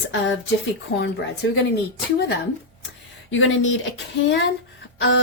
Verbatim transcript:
of Jiffy cornbread. So we're going to need two of them. You're going to need a can